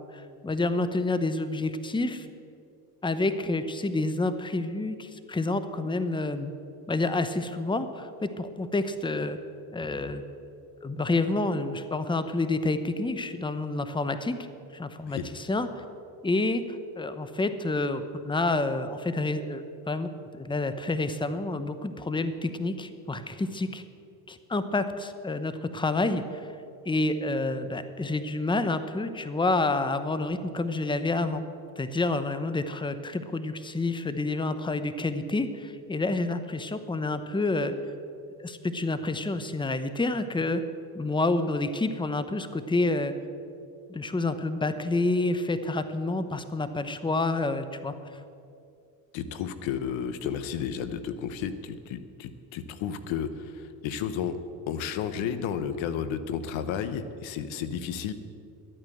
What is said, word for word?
on va dire, maintenir des objectifs avec, euh, tu sais, des imprévus qui se présentent quand même, euh, on va dire, assez souvent. En fait, pour contexte, euh, euh, brièvement, euh, je ne vais pas rentrer dans tous les détails techniques, je suis dans le monde de l'informatique, je suis informaticien, et euh, en fait, euh, on a euh, en fait, ré- euh, vraiment, là, là, très récemment, euh, beaucoup de problèmes techniques, voire critiques, qui impactent euh, notre travail. Et euh, bah, j'ai du mal un peu, tu vois, à avoir le rythme comme je l'avais avant. C'est-à-dire euh, vraiment d'être euh, très productif, euh, délivrer un travail de qualité. Et là, j'ai l'impression qu'on est un peu, euh, c'est peut-être une impression aussi une réalité, hein, que moi ou dans l'équipe, on a un peu ce côté euh, de choses un peu bâclées, faites rapidement parce qu'on n'a pas le choix, euh, tu vois. Tu trouves que, je te remercie déjà de te confier, tu, tu, tu, tu trouves que les choses ont, ont changé dans le cadre de ton travail et c'est c'est difficile